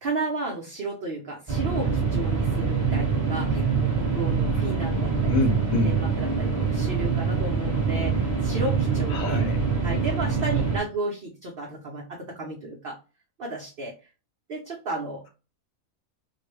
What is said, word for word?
棚はあの白というか、白を基調にするみたいなのが結構北欧のフィンランドだったり、うんうんデンマークだったり主流かなと思うので、白基調はで、い。はい、で、まあ、下にラグを引いてちょっと温かま温かみというか、まだして、で、ちょっとあの、